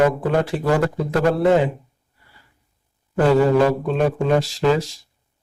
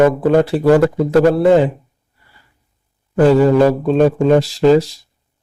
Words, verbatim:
লকগুলা ঠিক মতো খুলতে পারলে এই যে লকগুলা খোলা শেষ।